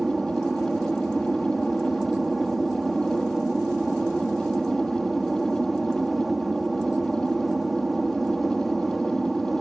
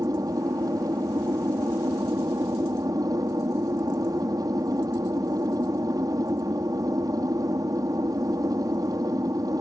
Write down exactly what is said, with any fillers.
(no speech)